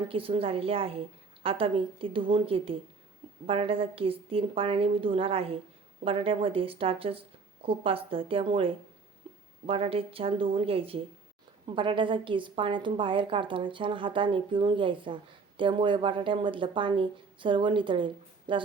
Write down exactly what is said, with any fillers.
किसून झालेले आहे. आता मी ती धुवून घेते. बटाट्याचा किस तीन पाण्याने मी धुणार आहे. बटाट्यामध्ये स्टार्चच खूप असतं, त्यामुळे बटाटे छान धुवून घ्यायचे. बटाट्याचा किस पाण्यातून बाहेर काढताना छान हाताने पिळून घ्यायचा, त्यामुळे बटाट्यामधलं पाणी सर्व नितळेल.